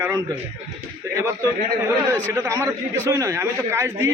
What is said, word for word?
কারণটা এবার তো সেটা তো আমার বিষয় নয়, আমি তো কাজ দিই।